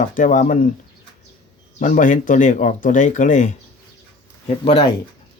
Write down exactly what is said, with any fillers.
แต่ว่ามันมันบ่เห็นตัวเลขออกตัวใดก็เลยเฮ็ดบ่ได้